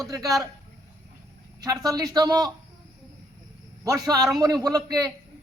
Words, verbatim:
পত্রিকার সাতচল্লিশতম বর্ষ আরম্ভনী উপলক্ষে